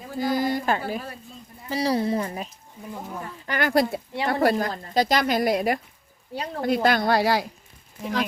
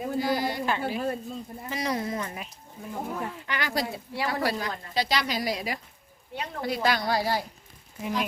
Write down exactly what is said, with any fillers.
ขาดเลยมันหนุ่งหมวนเลยมันหนุ่งหมวนอ่ะเพิ่นจะเพิ่นจะจำแผ่นเละเด้อยังหนุ่งหมวนที่ตั้งไว้ได้